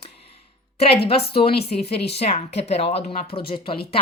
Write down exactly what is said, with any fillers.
tre di bastoni si riferisce anche però ad una progettualità,